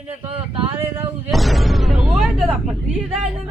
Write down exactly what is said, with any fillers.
તારે જવું છે હોય તો પત્રી જાય